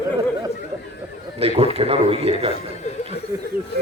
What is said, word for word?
नहीं घुट के ना रोइएगा।